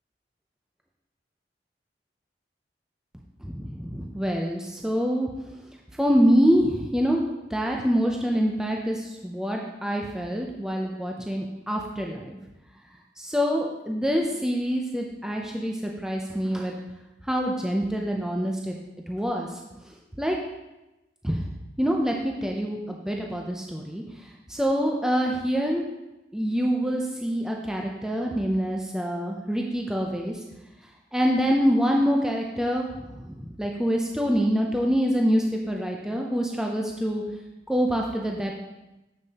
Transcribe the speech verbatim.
Well, so for me, you know, that emotional impact is what I felt while watching Afterlife. So this series, it actually surprised me with how gentle and honest it, it was. Like, you know, let me tell you a bit about the story. So uh, here you will see a character named as uh, Ricky Gervais, and then one more character, like who is Tony. Now Tony is a newspaper writer who struggles to cope after the death